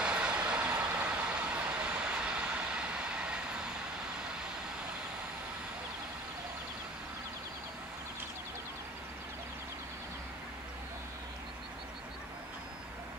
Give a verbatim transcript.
(no speech)